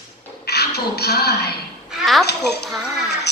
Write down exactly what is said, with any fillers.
Apple pie. Apple pie.